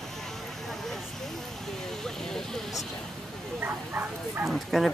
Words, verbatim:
It's going to